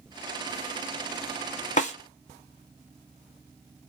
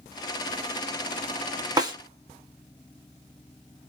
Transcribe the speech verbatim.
(no speech)